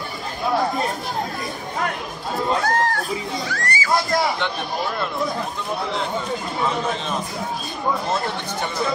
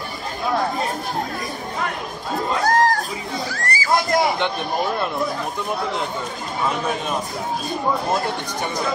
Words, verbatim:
だってもう俺らの元々のやつあんまりなもうちょっとちっちゃくなる。